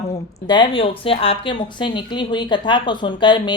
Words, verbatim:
हूँ। दैव योग से आपके मुख से निकली हुई कथा को सुनकर